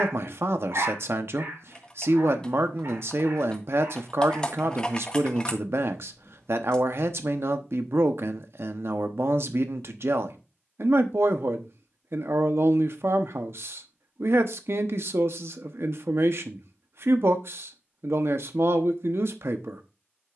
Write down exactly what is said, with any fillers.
"My father," said Sancho. "See what Martin and Sable and pads of cotton cotton he's putting into the bags, that our heads may not be broken and our bones beaten to jelly." In my boyhood, in our lonely farmhouse, we had scanty sources of information, few books, and only a small weekly newspaper.